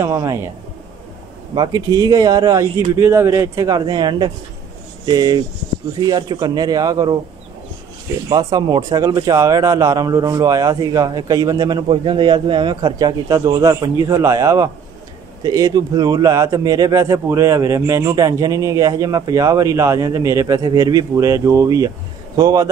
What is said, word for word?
ਦਵਾਂ मैं यार। बाकी ठीक है यार, अज की वीडियो का वीरे इत्थे करते हैं एंड। तो तुसी यार चुकन्ने रहा करो। तो बस आ मोटरसाइकिल बचा जोड़ा अलार्म लूरम लवाया सीगा। कई बंदे मैंने पुछदे हुंदे यार तू एवें खर्चा किया दो हज़ार पंजी सौ लाया वा तो ये तू फजूल लाया। तो मेरे पैसे पूरे आ वीरे, मैनू टेंशन ही नहीं गया जे मैं पचास वारी ला दें तो मेरे पैसे फिर भी पूरे जो भी है। सौ